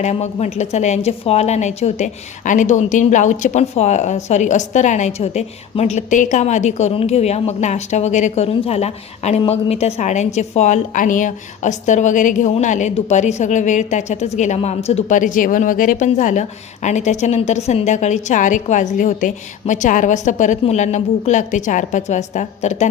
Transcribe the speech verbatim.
मग म्हटलं चला यांचे फॉल आणायचे होते आणि दोन तीन ब्लाऊजचे पण फॉ सॉरी अस्तर आणायचे होते. म्हटलं ते काम आधी करून घेऊया. मग नाश्ता वगैरे करून झाला आणि मग मी त्या साड्यांचे फॉल आणि अस्तर वगैरे घेऊन आले. दुपारी सगळं वेळ त्याच्यातच गेला. मग आमचं दुपारी जेवण वगैरे पण झालं आणि त्याच्यानंतर संध्याकाळी चार एक वाजले होते. मग चार वाजता परत मुलांना भूक लागते चार पाच वाजता, तर